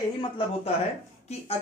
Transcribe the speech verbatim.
यही मतलब होता है कि